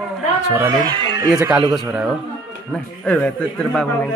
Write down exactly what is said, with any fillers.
छोराले यो चाहिँ कालुको छोरा हो हैन ए तेरो बाबु